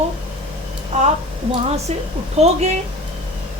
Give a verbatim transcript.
आप वहाँ से उठोगे